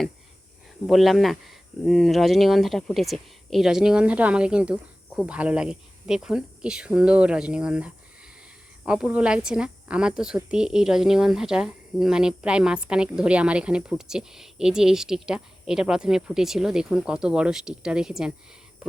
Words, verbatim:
বললাম না রজনীগন্ধাটা ফুটেছে, এই রজনীগন্ধাটা আমাকে কিন্তু খুব ভালো লাগে। দেখুন কি সুন্দর রজনীগন্ধা, অপূর্ব লাগছে না? আমার তো সত্যি এই রজনীগন্ধাটা মানে প্রায় মাসখানেক ধরে আমার এখানে ফুটছে। এই যে এই স্টিকটা, এটা প্রথমে ফুটেছিল, দেখুন কত বড় স্টিকটা, দেখেছেন?